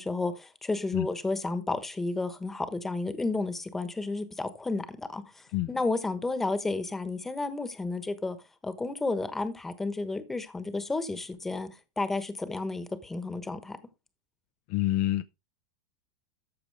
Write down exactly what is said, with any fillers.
时候，确实如嗯。果说想保持一个很好的这样一个运动的习惯，确实是比较困难的啊。嗯。那我想多了解一下，你现在目前的这个，呃，工作的安排跟这个日常这个休息时间，大概是怎么样的一个平衡的状态？嗯。